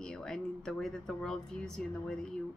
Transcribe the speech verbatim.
you and the way that the world views you and the way that you